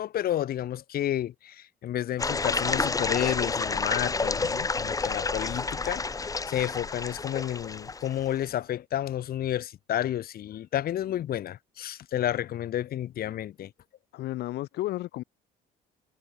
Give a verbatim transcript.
No, pero digamos que en vez de enfocarse en los superhéroes, en Marvel, ¿no? Como que en la política, se enfocan es como en cómo les afecta a unos universitarios y también es muy buena. Te la recomiendo definitivamente. Ah, mira, nada más, qué buena recomendación.